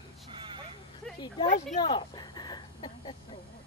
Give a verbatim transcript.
She does not.